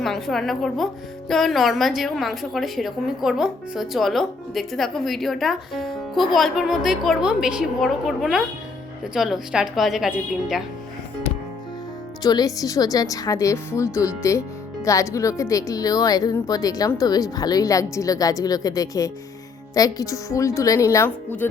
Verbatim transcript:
মাংস রান্না করব, তো নর্মাল যেরকম মাংস করে সেরকমই করব। সো চলো দেখতে থাকো ভিডিওটা, খুব অল্পর মধ্যেই করব, বেশি বড় করব না। তো চলো স্টার্ট করা যায় কাজের দিনটা। চলে এসেছি সোজা ছাদে ফুল তুলতে। গাছগুলোকে দেখলেও এতদিন পর দেখলাম তো বেশ ভালোই লাগছিল গাছগুলোকে দেখে, তাই কিছু ফুল তুলে নিলাম পুজো